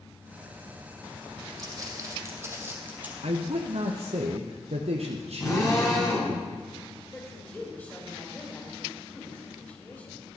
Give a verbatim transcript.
I would not say that they should change. But for you, showing that real gratitude proves appreciation.